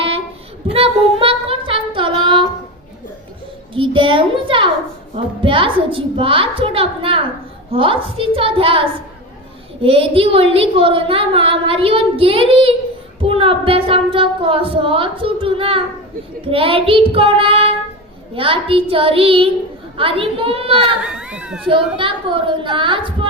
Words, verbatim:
पुन्हा मम्मा कोण सांगतलो कितेंय जावं अभ्यास अजिबात सोडप ना होच तिचो ध्यास. येदी व्हडली कोरोना महामारी येवन गेली पूण अभ्यास आमचो कसोच सुटुना. क्रेडिट कोणाक ह्या टिचरींक आनी मम्मा. शेवटाक कोरोनाच